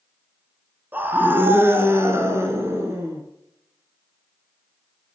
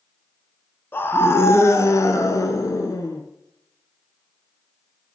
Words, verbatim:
(no speech)